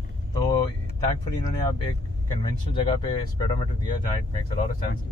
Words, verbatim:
तो थैंकफुली इन्होंने अब एक कन्वेंशनल जगह पे स्पीडोमीटर दिया जहाँ it makes a lot of sense.